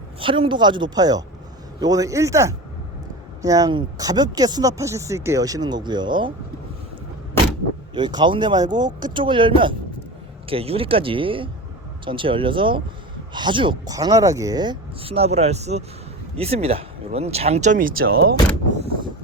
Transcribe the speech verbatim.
활용도가 아주 높아요. 요거는 일단 그냥 가볍게 수납하실 수 있게 여시는 거고요. 여기 가운데 말고 끝쪽을 열면 이렇게 유리까지 전체 열려서 아주 광활하게 수납을 할 수 있습니다. 이런 장점이 있죠.